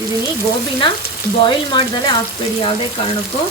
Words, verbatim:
ಇದೀನಿ ಗೋಬಿನ ಬಾಯ್ಲ್ ಮಾಡ್ದಲೇ ಹಾಕ್ಬೇಡಿ ಯಾವುದೇ ಕಾರಣಕ್ಕೂ